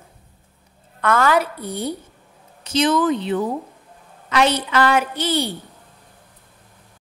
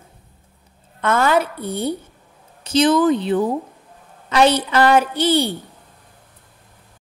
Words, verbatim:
R E Q U I R E.